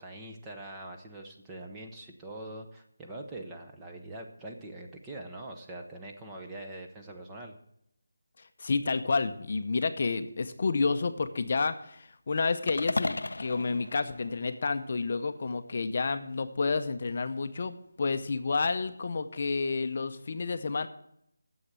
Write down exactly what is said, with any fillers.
para Instagram, haciendo los entrenamientos y todo. Y aparte la, la habilidad práctica que te queda, ¿no? O sea, tenés como habilidades de defensa personal. Sí, tal cual. Y mira que es curioso porque ya una vez que hayas, que como en mi caso, que entrené tanto y luego como que ya no puedas entrenar mucho, pues igual como que los fines de semana